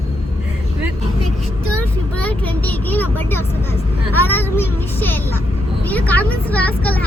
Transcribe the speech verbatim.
Next February ట్వంటీకి నా birthday వస్తుంది. ఆ రోజు మీరు మిస్ చేయాల. మీరు కామెంట్స్ రాసుకోవాలి.